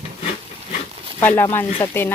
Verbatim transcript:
palaman sa tinapay.